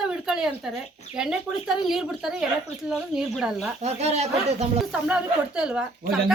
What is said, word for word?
ಹಿಡ್ಕೊಳ್ಳಿ ಅಂತಾರೆ, ಎಣ್ಣೆ ಕುಡಿಸ್ತಾರೆ ನೀರು ಬಿಡ್ತಾರೆ, ಎಣ್ಣೆ ಕುಡಿಸಲಿಲ್ಲ ಅಂದ್ರೆ ನೀರು ಬಿಡಲ್ಲ. ಸಂಬಳ ಅವ್ರಿಗೆ ಕೊಡ್ತಾ ಇಲ್ವಾ?